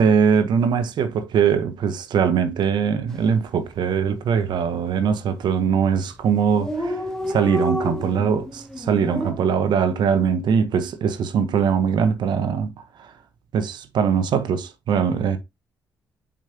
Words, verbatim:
Era una maestría porque pues realmente el enfoque del pregrado de nosotros no es como salir a un campo, labo- salir a un campo laboral realmente y pues eso es un problema muy grande para, pues, para nosotros. Real- eh,